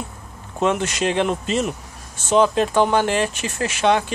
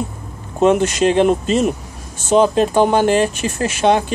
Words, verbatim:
Quando chega no pino, só apertar o manete e fechar aqui.